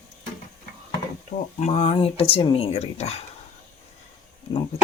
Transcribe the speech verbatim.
അപ്പോൾ മാങ്ങിയിട്ട ചെമ്മീൻ കറി കേട്ടോ. നമുക്ക്